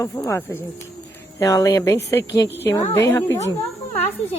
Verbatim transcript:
Fumaça, gente. É uma lenha bem sequinha que queima não, bem rapidinho. Não, fumaça, gente.